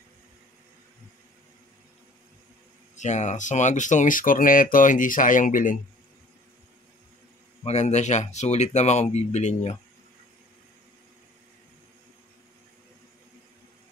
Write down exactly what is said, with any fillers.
Siya, sa mga gustong score nito, hindi sayang bilhin. Maganda siya. Sulit naman kung bibilin nyo.